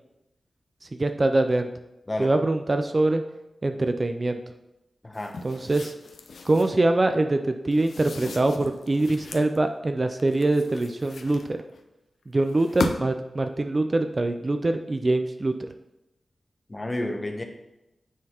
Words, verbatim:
Sí que estate atento. Dale. Te voy a preguntar sobre entretenimiento. Ajá. Entonces, ¿cómo se llama el detective interpretado por Idris Elba en la serie de televisión Luther? John Luther, Mar- Martin Luther, David Luther y James Luther. Mami, creo que